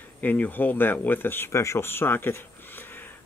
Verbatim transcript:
and you hold that with a special socket